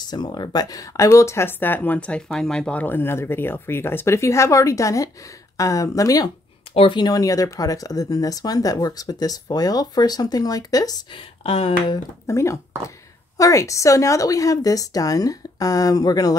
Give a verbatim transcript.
similar, but I will test that once I find my bottle in another video for you guys. But if you have already done it, um, let me know. Or if you know any other products other than this one that works with this foil for something like this, uh, let me know. All right, so now that we have this done, um, we're gonna let